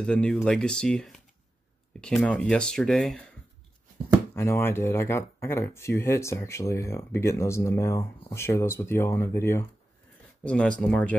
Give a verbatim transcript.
The new Legacy, it came out yesterday. I know I did. I got I got a few hits actually. I'll be getting those in the mail. I'll share those with y'all in a video. There's a nice Lamar Jackson.